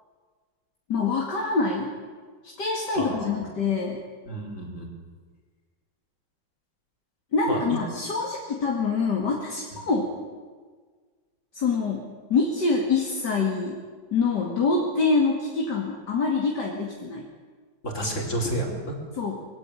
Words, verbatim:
ま、分からない、否定したいとかじゃなくてなんか、ま、正直多分、私もその、にじゅういっさいの童貞の危機感があまり理解できてない。ま、確かに女性やもんな。そう。